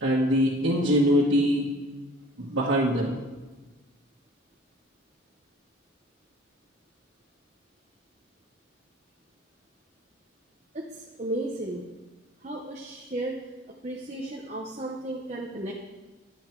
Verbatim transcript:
and the ingenuity behind them. It's amazing how a shared appreciation of something can connect.